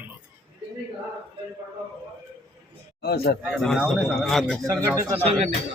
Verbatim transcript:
sir